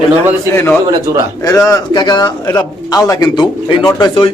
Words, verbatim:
normally মানে জোড়া এটা কাকা এটা আলাদা কিন্তু এই নটটা হচ্ছে